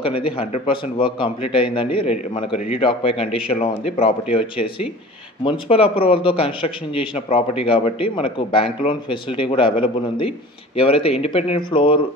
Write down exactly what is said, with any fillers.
అనేది hundred percent work complete అయిందండి. మనకు రెడీ టు ఆక్యుపై కండిషన్లో ఉంది. ప్రాపర్టీ వచ్చేసి మున్సిపల్ అప్రూవల్తో కన్స్ట్రక్షన్ చేసిన ప్రాపర్టీ కాబట్టి మనకు బ్యాంక్ లోన్ ఫెసిలిటీ కూడా అవైలబుల్ ఉంది. ఎవరైతే ఇండిపెండెంట్ ఫ్లోర్